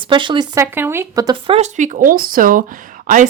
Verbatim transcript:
especially second week, but the first week also I